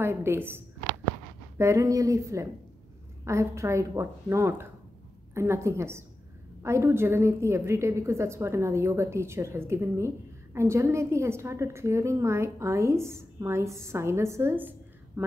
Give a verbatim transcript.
five days. Perennially phlegm. I have tried what not and nothing has. I do Jalaneti every day because that's what another yoga teacher has given me. And Jalaneti has started clearing my eyes, my sinuses,